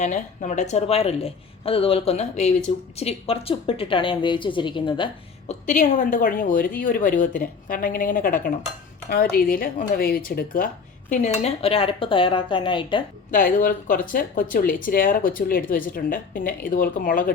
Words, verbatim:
ഞാൻ നമ്മുടെ ചെറുപയറില്ലേ അത് ഇതുപോലൊക്കെ വേവിച്ച് ഇച്ചിരി കുറച്ച് ഉപ്പിട്ടിട്ടാണ് ഞാൻ വേവിച്ച് വെച്ചിരിക്കുന്നത്. ഒത്തിരി അങ്ങ് വെന്ത് കുഴഞ്ഞു പോരുത് ഈ ഒരു പരുവത്തിന്, കാരണം ഇങ്ങനെ ഇങ്ങനെ കിടക്കണം. ആ ഒരു രീതിയിൽ ഒന്ന് വേവിച്ചെടുക്കുക. പിന്നെ ഇതിന് ഒരു അരപ്പ് തയ്യാറാക്കാനായിട്ട് ഇതാ ഇതുപോലെ കുറച്ച് കൊച്ചുള്ളി, ഇച്ചിരി ഏറെ കൊച്ചുള്ളി എടുത്ത് വെച്ചിട്ടുണ്ട്. പിന്നെ ഇതുപോലൊക്കെ മുളക്